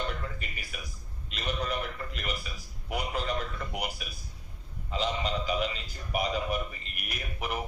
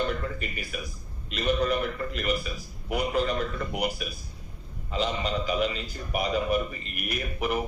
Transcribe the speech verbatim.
పెట్టుకుంటే kidney cells, liver programme పెట్టుకుంటే liver cells, bone programme పెట్టుకుంటే బోన్ సెల్స్. అలా మన తల నుంచి పాదం వరకు ఏ పురో